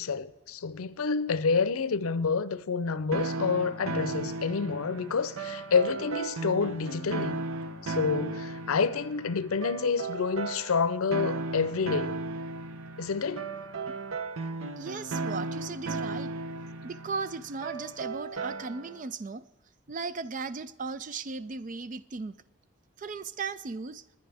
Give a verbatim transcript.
itself. So people rarely remember the phone numbers or addresses anymore because everything is stored digitally. So I think dependency is growing stronger every day, isn't it? Yes, what you said is right. Because it's not just about our convenience, no? Like a gadgets also shape the way we think. For instance, use